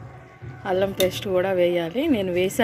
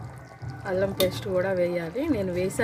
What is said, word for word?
అల్లం పేస్ట్ కూడా వేయాలి. నేను వేసాను